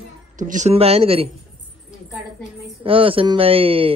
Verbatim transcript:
तुमची सुनबाई आहे ना घरी? अ सुनबाई